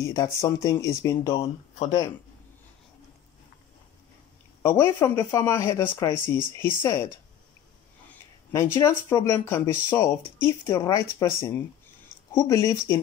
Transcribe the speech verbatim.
that something is being done for them. Away from the farmer herders crisis, he said, Nigerians' problem can be solved if the right person who believes in